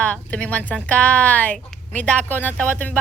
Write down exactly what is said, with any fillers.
तुम्ही म्हणसान काय मी दाखवणार तेव्हा तुम्ही